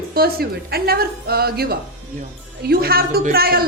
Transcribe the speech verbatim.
pursue it and never uh, give up. Yeah. You have to try a